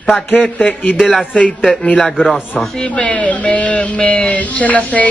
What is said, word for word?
Paquete y del aceite milagroso. Sí, me, me, me eché el aceite.